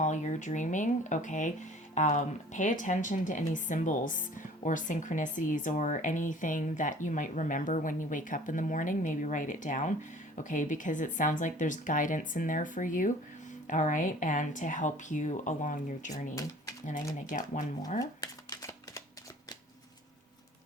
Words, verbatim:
while you're dreaming, okay? Um, pay attention to any symbols or synchronicities or anything that you might remember when you wake up in the morning. Maybe write it down, okay? Because it sounds like there's guidance in there for you, all right? And to help you along your journey. And I'm going to get one more.